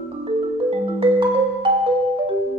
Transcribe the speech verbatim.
(no speech)